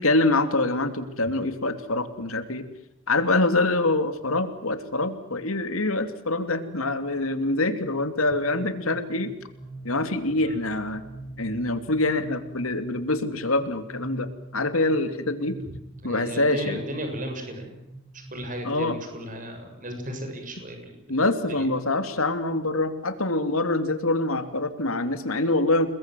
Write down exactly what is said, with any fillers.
اتكلم معاهم. طب يا جماعه انتوا بتعملوا ايه في وقت فراغكم مش عارف ايه. عارف بقى الهزار اللي هو فراغ وقت فراغ، هو ايه ايه وقت الفراغ ده؟ احنا بنذاكر، هو انت عندك مش عارف ايه يا جماعه في ايه؟ احنا يعني المفروض يعني احنا بن- بنتبسط بشبابنا والكلام ده، عارف هي الحتت دي ما هي بحسهاش الدنيا يعني. الدنيا كلها مش كده. مش كل حاجة كده، ومش اه كل حاجة، الناس بتنسى تعيش شوية في ال- في بس الدنيا فما دي. بعرفش اتعامل معاهم بره. حتى مرة نزلت برضه مع قررت مع الناس، مع انه والله